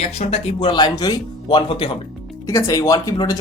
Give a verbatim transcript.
রিঅ্যাকশনটা কি পুরো লাইন জুড়েই ওয়ান হতে হবে। ঠিক আছে, এই ওয়ান কিপ লোডের